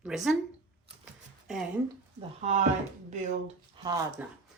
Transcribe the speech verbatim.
resin and the high build hardener.